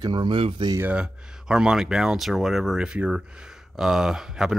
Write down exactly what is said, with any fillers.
can remove the uh, harmonic balance or whatever if you're uh, happen